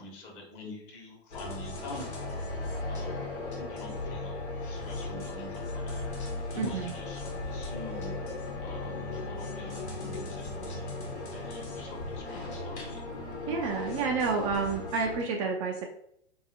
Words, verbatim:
so that when you do finally encounter it, you don't feel stress from coming from that. You also just sort of assume um, a little bit of inconsistency that you sort of experience locally. Yeah, yeah, no, um, I appreciate that advice.